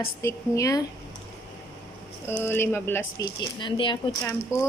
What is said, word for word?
plastiknya lima belas biji. Nanti aku campur